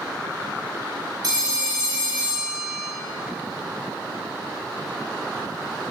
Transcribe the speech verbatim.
(no speech)